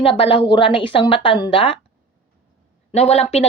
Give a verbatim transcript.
nabalahura ng isang matanda na walang pinag